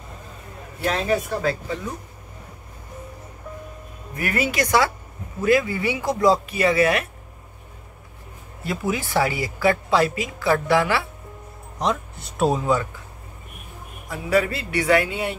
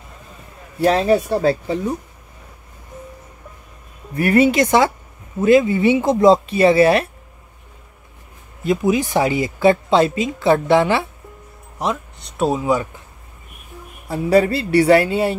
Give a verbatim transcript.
ये आएगा इसका बैक पल्लू। वीविंग के साथ पूरे वीविंग को ब्लॉक किया गया है। ये पूरी साड़ी है, कट पाइपिंग, कट दाना और स्टोन वर्क। अंदर भी डिजाइनिंग